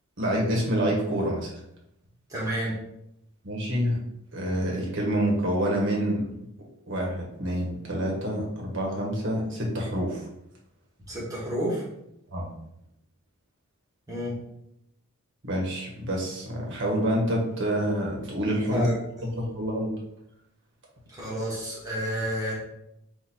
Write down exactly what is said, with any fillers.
لعيب اسم لعيب كورة مثلا. تمام. ماشي. آه الكلمة مكونة من واحد اتنين تلاتة أربعة خمسة ست حروف. ست حروف. اه. مم. ماشي، بس حاول بقى انت ت- تقول الحروف آه. صح ولا غلط. خلاص. آه.